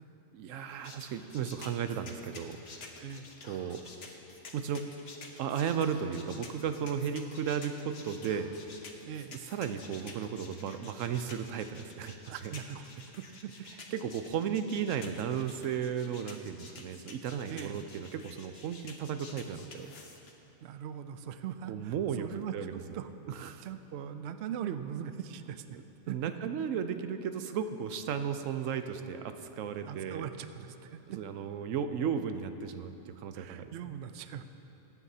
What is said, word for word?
いや、確かに今ちょっと考えてたんですけど、こう、もちろん、あ謝るというか、僕がそのへりくだることで、さらにこう僕のことをババカにするタイプですね。結構こうコミュニティ内の男性のなんていうんですかね、その至らないところっていうのは結構その本気で叩くタイプなので、なるほど、それは、もう猛威を振ってるわけですよ。ちょっと仲直りも難しいですね。仲直りはできるけど、すごくこう下の存在として扱われて、扱われちゃうんですね。あの養養分になってしまうっていう可能性が高いです。養分になっちゃう。